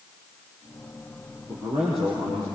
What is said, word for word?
Lorenzo, on his